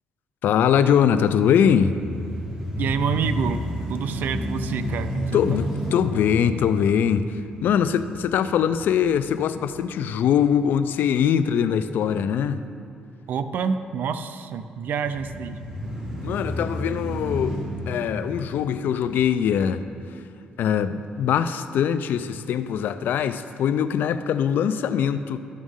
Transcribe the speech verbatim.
Fala, Jonathan, tudo bem? E aí, meu amigo? Tudo certo com você, cara? Como você Tô, tá? tô bem, tô bem. Mano, você você tava falando, você você gosta bastante de jogo onde você entra dentro da história, né? Opa, nossa, viagem esse daí. Mano, eu tava vendo é, um jogo que eu joguei é, é, bastante esses tempos atrás, foi meio que na época do lançamento.